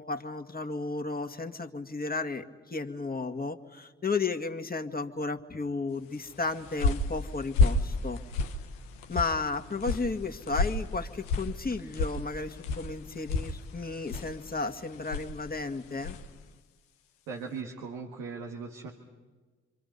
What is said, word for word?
parlano tra loro, senza considerare chi è nuovo, devo dire che mi sento ancora più distante e un po' fuori posto. Ma a proposito di questo, hai qualche consiglio magari su come inserirmi senza sembrare invadente? Beh, capisco comunque la situazione